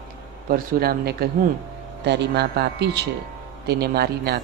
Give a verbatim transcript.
પરશુરામને કહ્યું, તારી મા પાપી છે, તેને મારી નાખ.